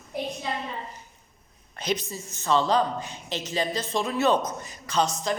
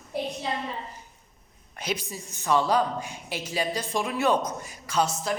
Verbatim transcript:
Eklemler. Hepsi sağlam. Eklemde sorun yok. Kasta